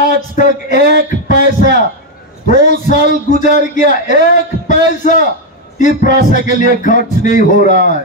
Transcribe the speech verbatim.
आज तक एक पैसा, दो साल गुजर गया, एक पैसा की प्रासा के लिए खर्च नहीं हो रहा है।